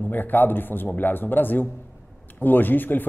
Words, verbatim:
no mercado de fundos imobiliários no Brasil. O logístico ele foi